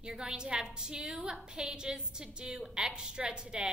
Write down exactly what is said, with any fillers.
You're going to have two pages to do extra today.